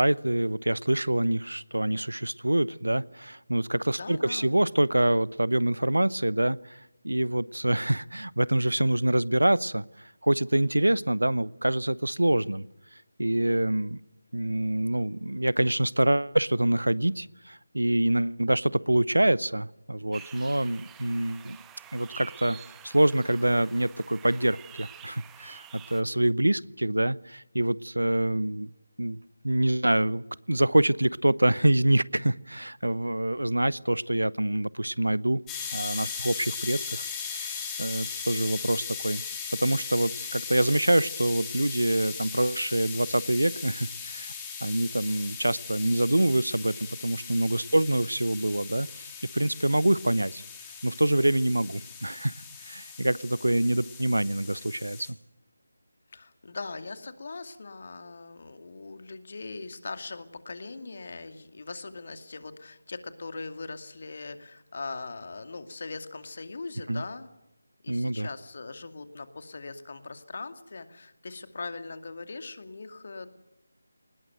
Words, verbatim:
сайты, вот я слышал о них, что они существуют, да. Ну, вот как-то Да, столько да. всего, столько вот объем информации, да, и вот в этом же всем нужно разбираться. Хоть это интересно, да, но кажется это сложным. И, м, ну, я, конечно, стараюсь что-то находить, и иногда что-то получается, вот, но м, вот как-то сложно, когда нет такой поддержки от э, своих близких, да, и вот э, м, не знаю, к- захочет ли кто-то из них в- знать то, что я там, допустим, найду а, на в общих предках. Э, Это тоже вопрос такой. Потому что вот как-то я замечаю, что вот люди, там, прожившие двадцатый век, они там часто не задумываются об этом, потому что много сложного всего было, да. И, в принципе, я могу их понять, но в то же время не могу. И как-то такое недопонимание иногда случается. Да, я согласна. У людей старшего поколения, и в особенности вот те, которые выросли, а, ну, в Советском Союзе, Мгм. да, и Ну да. сейчас э, живут на постсоветском пространстве, ты все правильно говоришь, у них э,